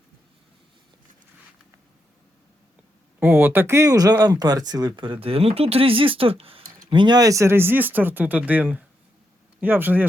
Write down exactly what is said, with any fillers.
О, такий вже ампер цілий передає. Ну тут резистор, міняється резистор, тут один. Я вже... Я